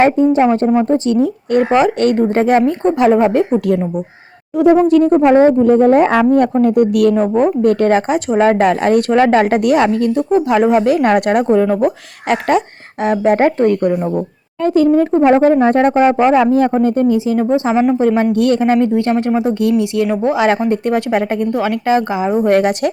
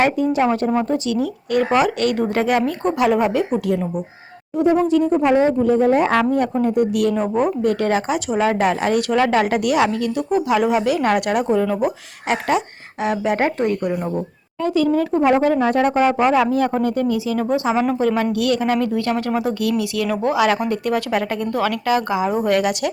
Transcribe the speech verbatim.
প্রায় তিন চামচের মতো চিনি। এরপর এই দুধটাকে আমি খুব ভালোভাবে ফুটিয়ে নেব। দুধ এবং চিনি খুব ভালোভাবে গুলে গেলে আমি এখন এতে দিয়ে নেব বেটে রাখা ছোলার ডাল। আর এই ছোলার ডালটা দিয়ে আমি কিন্তু খুব ভালোভাবে নাড়াচাড়া করে নেব, একটা ব্যাটার তৈরি করে নেব। প্রায় তিন মিনিট খুব ভালো করে নাড়াচাড়া করার পর আমি এখন এতে মিশিয়ে নেব সামান্য পরিমাণ ঘি। এখানে আমি দুই চামচের মতো ঘি মিশিয়ে নেব। আর এখন দেখতে পাচ্ছি ব্যাটারটা কিন্তু অনেকটা গাঢ় হয়ে গেছে।